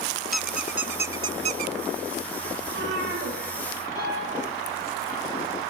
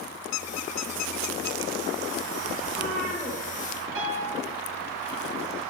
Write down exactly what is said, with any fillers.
(no speech)